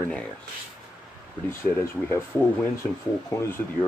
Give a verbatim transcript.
Irenaeus. But he said, as we have four winds in four corners of the earth,